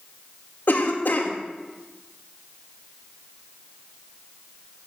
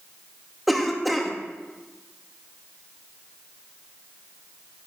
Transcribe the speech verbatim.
(no speech)